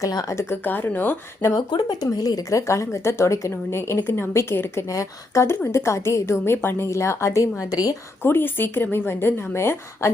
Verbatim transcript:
இருக்கலாம். அதுக்கு காரணம் நம்ம குடும்பத்து மேலே இருக்கிற களங்கத்தை துடைக்கணும்னு எனக்கு நம்பிக்கை இருக்குன்னு. கதிர் வந்து கதை எதுவுமே பண்ணல. அதே மாதிரி கூடிய சீக்கிரமே வந்து நம்ம